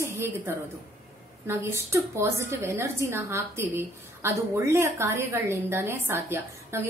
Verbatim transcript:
ಹೇಗೆ ತರೋದು? ನಾವು ಎಷ್ಟು ಪಾಸಿಟಿವ್ ಎನರ್ಜಿನ ಹಾಕ್ತೀವಿ ಅದು ಒಳ್ಳೆಯ ಕಾರ್ಯಗಳಿಂದಾನೇ ಸಾಧ್ಯ. ನಾವು